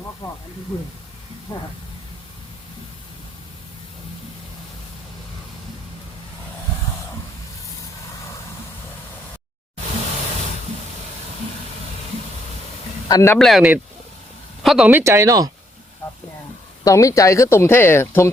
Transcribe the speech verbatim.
ก็ขอกันทุกเบื่ออันดับแรกนี่เขาต้องมีใจเนาะต้องมีใจคือตุ่มเท่ทม